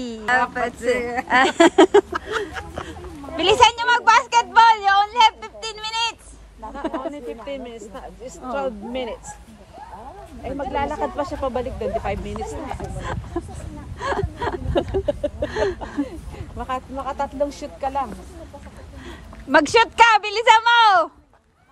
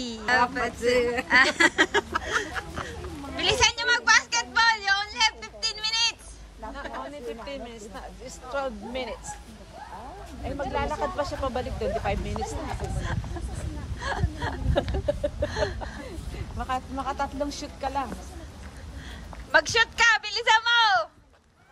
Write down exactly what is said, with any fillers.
Dapat bilisan nyo mag-basketball. You only have fifteen minutes. Only fifteen minutes na. Just twelve minutes. Eh, maglalakad pa siya pabalik doon. five minutes na. Maka, makatatlong shoot ka lang. Mag-shoot ka! Bilisan mo!